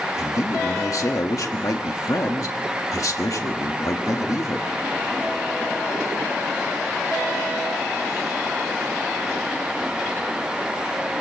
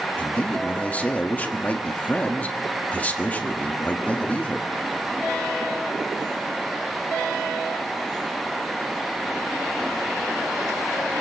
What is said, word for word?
Indeed, when I say I wish we might be friends, I scarcely mean like that either.